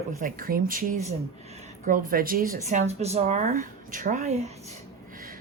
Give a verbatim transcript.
with like cream cheese and grilled veggies. It sounds bizarre. Try it.